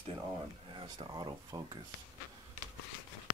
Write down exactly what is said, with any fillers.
Then on, it has the autofocus.